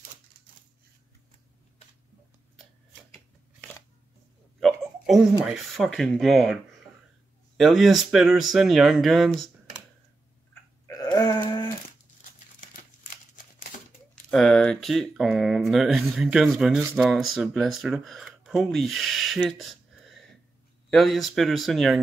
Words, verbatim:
Oh, oh my fucking god. Elias Pettersson, Young Guns. Euh... Euh, ok, on a une Guns bonus dans ce blaster-là. Holy shit. Elias Pettersson, Young